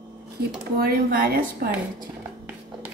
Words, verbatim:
e pôr em várias partes.